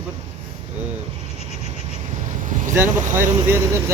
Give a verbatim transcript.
bir bizani bir xayrimiz edi deb